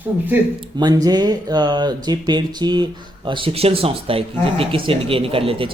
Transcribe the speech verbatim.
म्हणजे जे पेडची शिक्षण संस्था आहे की जी टी के सेंडगे यांनी काढली त्याची